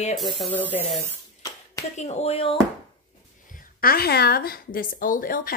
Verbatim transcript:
it with a little bit of cooking oil. I have this old El Paso